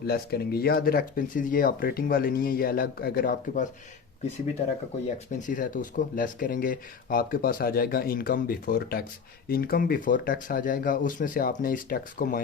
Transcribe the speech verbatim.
Less करेंगे। या other expenses, ये ऑपरेटिंग वाले नहीं है, ये अलग, अगर आपके पास किसी भी तरह का कोई एक्सपेंसेस है तो उसको लेस करेंगे। आपके पास आ जाएगा income before tax. Income before tax आ जाएगा, उसमें से आपने इस टैक्स को